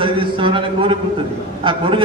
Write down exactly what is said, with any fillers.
సాగిస్తారని కోరుకుంటుంది. ఆ కోరిక